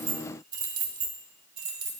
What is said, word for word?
(no speech)